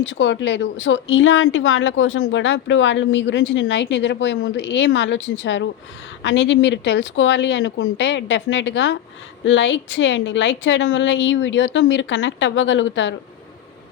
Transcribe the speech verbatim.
ఉంచుకోవట్లేదు. So ఇలాంటి వాళ్ళ కోసం కూడా ఇప్పుడు వాళ్ళు మీ గురించి నేను నైట్ నిద్రపోయే ముందు ఏం ఆలోచించారు అనేది మీరు తెలుసుకోవాలి అనుకుంటే డెఫినెట్గా లైక్ చేయండి. లైక్ చేయడం వల్ల ఈ వీడియోతో మీరు కనెక్ట్ అవ్వగలుగుతారు.